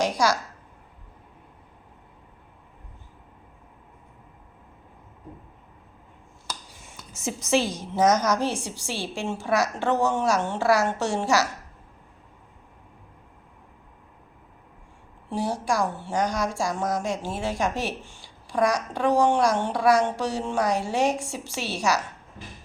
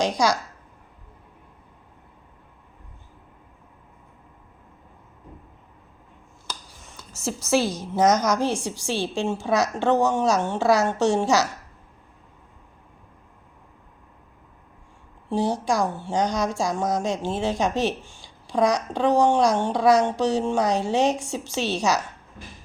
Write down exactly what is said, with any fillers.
ค่ะสิบสี่นะคะพี่สิบสี่เป็นพระร่วงหลังรางปืนค่ะเนื้อเก่านะคะพี่จ๋ามาแบบนี้เลยค่ะพี่พระร่วงหลังรางปืนหมายเลขสิบสี่ค่ะ